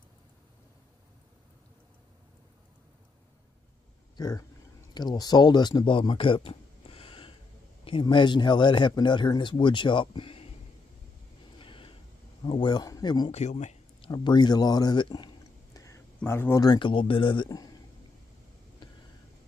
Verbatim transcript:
There, got a little sawdust in the bottom of my cup. Can't imagine how that happened out here in this wood shop. Oh well, it won't kill me. I breathe a lot of it. Might as well drink a little bit of it.